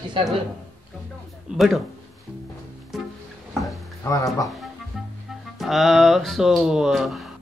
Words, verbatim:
बैठो। हमारा अब्बा सो